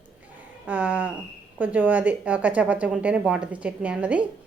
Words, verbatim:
కొంచెం అది కచ్చా పచ్చగా ఉంటేనే బాగుంటుంది చట్నీ అన్నది.